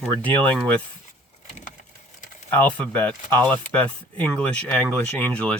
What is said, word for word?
we're dealing with alphabet, Aleph, Beth, English, Anglish, Angelish.